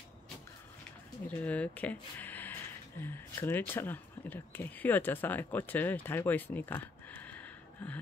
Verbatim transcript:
이렇게 그늘처럼 이렇게 휘어져서 꽃을 달고 있으니까